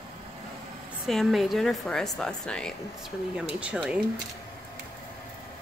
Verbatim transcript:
Sam made dinner for us last night. It's really yummy chili.